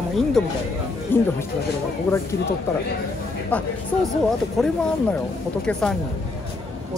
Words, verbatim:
もうインドみたいな、インドの人だけだからここだけ切り取ったら、あ、そうそう、あとこれもあんのよ、仏さんに。